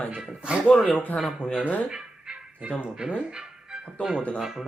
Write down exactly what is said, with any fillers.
이제 광고를 이렇게 하나 보면은 대전 모드는 협동 모드가